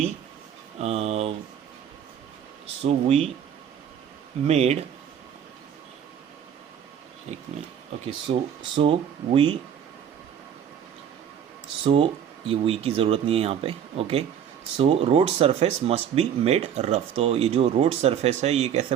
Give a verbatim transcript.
uh, so we made okay so so we so ये we की ज़रूरत नहीं है यहाँ पे. Okay, so road surface must be made rough. तो ये जो रोड सरफेस है ये कैसे